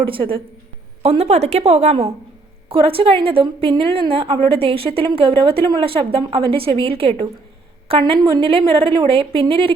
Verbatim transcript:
ഓടിച്ചത്. ഒന്ന് പതുക്കെ പോകാമോ? കുറച്ചു കഴിഞ്ഞതും പിന്നിൽ നിന്ന് അവളുടെ ദേഷ്യത്തിലും ഗൗരവത്തിലുമുള്ള ശബ്ദം അവൻ്റെ ചെവിയിൽ കേട്ടു. കണ്ണൻ മുന്നിലെ മിററിലൂടെ പിന്നിലിരിക്കുന്ന